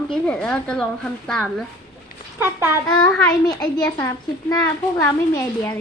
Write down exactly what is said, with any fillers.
กินเสร็จแล้วเราจะลองทำตามนะถ้าตามเออใครมีไอเดียสำหรับคลิปหน้าพวกเราไม่มีไอเดีย